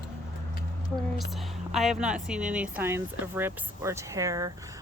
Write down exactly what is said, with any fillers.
Of course, I have not seen any signs of rips or tear